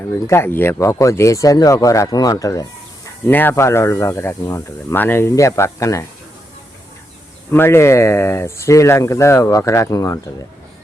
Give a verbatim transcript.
ఇంకా ఒక్కో దేశాన్ని ఒక్కో రకంగా ఉంటుంది. నేపాల్ వాళ్ళది ఒక రకంగా ఉంటుంది, మన ఇండియా పక్కనే. మళ్ళీ శ్రీలంకలో ఒక రకంగా ఉంటుంది.